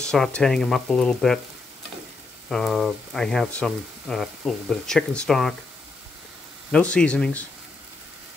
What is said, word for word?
sauteing them up a little bit. Uh, I have some uh, a little bit of chicken stock. No seasonings.